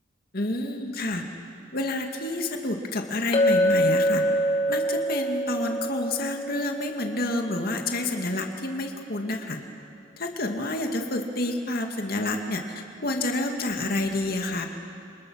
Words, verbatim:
อืมค่ะเวลาที่สะดุดกับอะไรใหม่ๆอะค่ะมักจะเป็นตอนโครงสร้างเรื่องไม่เหมือนเดิมหรือว่าใช้สัญลักษณ์ที่ไม่คุ้นน่ะค่ะถ้าเกิดว่าอยากจะฝึกตีความสัญลักษณ์เนี่ยควรจะเริ่มจากอะไรดีอะคะ